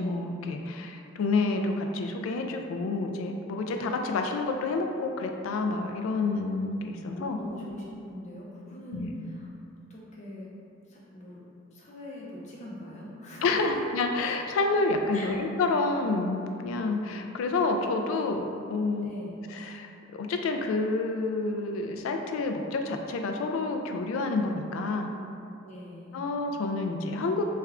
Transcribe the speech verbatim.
뭐 이렇게 동네도 같이 소개해 주고 이제 뭐 이제 다 같이 맛있는 것도 해 먹고 그랬다 막 이런 게 있어서 너무 좋으신 건데요. 그분은 네. 어떻게 사 뭐 사회에 멀찌감 가요? 그냥 삶을 약간 여행처럼 그냥 그래서 저도 어 네. 어쨌든 그 사이트 목적 자체가 서로 교류하는 거니까 네. 어 저는 인제 한국